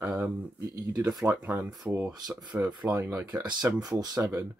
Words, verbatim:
um, you, you did a flight plan for for flying like a seven forty-seven